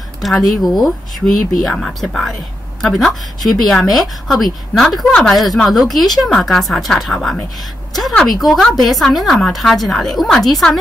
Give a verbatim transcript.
ဒါလေးကိုရွေးပေးရမှာဖြစ်ပါတယ်ဟုတ်ပြီနော်ရွေးပေးရမယ်ဟုတ်ပြီနောက်တစ်ခုကဘာလဲဆိုတော့ကျွန်တော် location မှာကားစာချထားပါမယ်ချထားပြီးကိုကဘယ်စာမျက်နှာမှာထားချင်တာလဲဥပမာဒီစာ